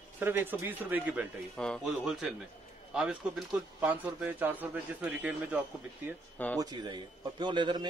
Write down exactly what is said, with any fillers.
सिर्फ एक सौ बीस रूपये की बेल्ट है ये, हाँ। होलसेल में आप इसको बिल्कुल पाँच सौ रूपये चार सौ रूपये जिसमें रिटेल में जो आपको बिकती है, हाँ। वो चीज है ये। और प्योर लेदर में